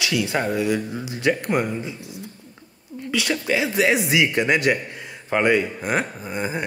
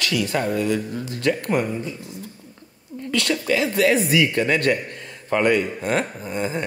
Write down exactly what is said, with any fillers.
Sim, sabe? Jack, mano, o bicho é, é, é zica, né, Jack? Falei, hã?